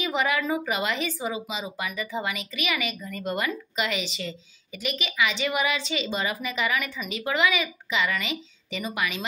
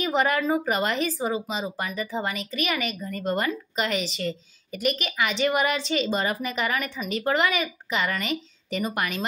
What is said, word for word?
વરાળનું પ્રવાહી સ્વરૂપમાં રૂપાંતર થવાની ક્રિયાને ઘનીભવન કહે છે. એટલે કે આ જે વરાળ છે એ બરફને કારણે ઠંડી પડવાને કારણે તેનું પાણીમાં